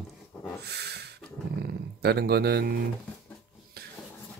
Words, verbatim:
음, 다른 거는